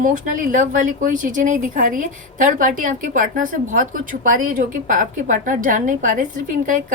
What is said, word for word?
Emotionally love वाली कोई चीजें नहीं दिखा रही है। थर्ड पार्टी आपके पार्टनर से बहुत कुछ छुपा रही है जो कि आपके पार्टनर जान नहीं पा रहे। सिर्फ इनका एक